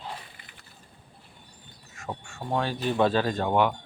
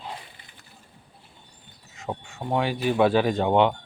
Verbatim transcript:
সব সময় যে বাজারে যাওয়া